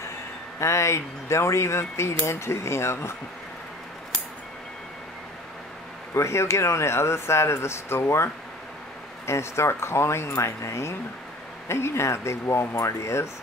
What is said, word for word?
I don't even feed into him. But he'll get on the other side of the store and start calling my name. Now you know how big Walmart is.